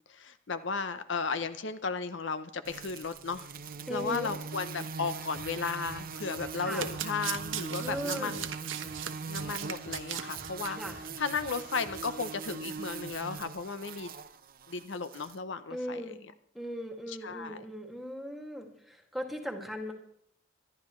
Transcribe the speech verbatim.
แบบว่า เอ่อ อย่างเช่น กรณีของเราจะไปคืนรถเนาะ อืเราว่าเราควรแบบออกก่อนเวลา เผื่อแบบเราค่หละ งทาง หรือว่าอแืบบน้ำมัน ม น้ำมันหมด อะไรเงี้ยค่ะ เพราะว่าค่ะ ถ้านั่งรถไฟมันก็คงจะถึงอีกเมืองหนึ่งแล้วอะค่ะ เพราะมันไม่มีดินถล่มเนาะ ระหว่างรถไฟ อืม อะไรอย่างเงี้ย อืใช่ ม ๆ ๆ ๆ ๆ ก็ที่สำคัญ เนาะ